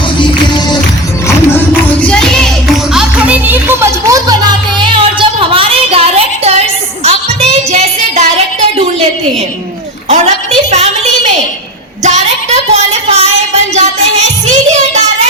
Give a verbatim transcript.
चलिए अब थोड़ी नींव को मजबूत बनाते हैं और जब हमारे डायरेक्टर्स अपने जैसे डायरेक्टर ढूंढ लेते हैं और अपनी फैमिली में डायरेक्टर क्वालिफाई बन जाते हैं, सीनियर डायरेक्टर